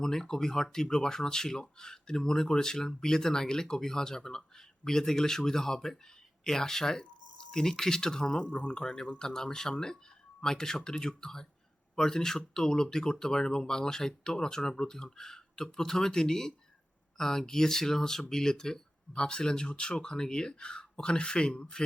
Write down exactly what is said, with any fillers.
মনে কবি হওয়ার তীব্র বাসনা ছিল। তিনি মনে করেছিলেন বিলেতে না গেলে কবি হওয়া যাবে না, বিলেতে গেলে সুবিধা হবে। এ আশায় তিনি খ্রিস্ট ধর্ম গ্রহণ করেন এবং তার নামের সামনে মাইকেল শব্দটি যুক্ত হয়। পরে তিনি সত্য উপলব্ধি করতে পারেন এবং বাংলা সাহিত্য রচনার ব্রতী হন। তো প্রথমে তিনি গিয়েছিলেন হচ্ছে বিলেতে, ভাবছিলেন যে হচ্ছে ওখানে গিয়ে ওখানে ফেম